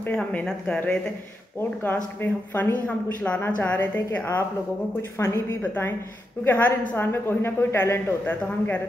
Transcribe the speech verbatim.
पे हम मेहनत कर रहे थे, पॉडकास्ट में हम फ़नी हम कुछ लाना चाह रहे थे कि आप लोगों को कुछ फ़नी भी बताएं, क्योंकि हर इंसान में कोई ना कोई टैलेंट होता है। तो हम कह रहे